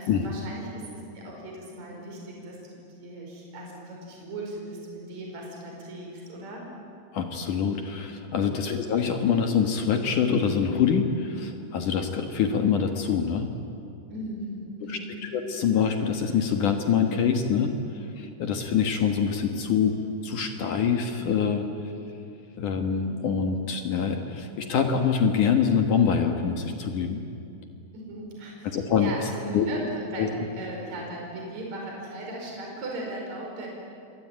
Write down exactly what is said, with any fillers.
Also, Mhm. wahrscheinlich ist es dir auch jedes Mal wichtig, dass du dich also wirklich wohlfühlst mit dem, was du dann trägst, oder? Absolut. Also, deswegen sage ich auch immer, ne, so 'n Sweatshirt oder so 'n Hoodie, also, das gehört auf jeden Fall immer dazu, ne? Mhm. So Strickshirts zum Beispiel, das ist nicht so ganz mein Case, ne? Äh, das finde ich schon so 'n bisschen zu zu steif, äh, ähm, und, ne, ich trage auch manchmal gerne so 'ne Bomberjacke, muss ich zugeben. Mhm. Wenn's auch mal 'n Ja, bisschen ne, d dein, äh, ja, dein begehbarer Kleiderschrank oder dein Raum, der